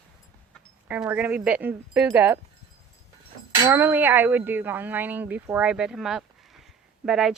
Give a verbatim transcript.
And we're going to be bitting Boog up. Normally I would do long lining before I bit him up, but I